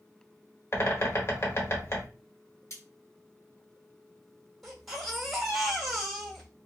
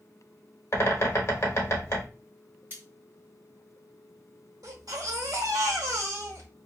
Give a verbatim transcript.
(no speech)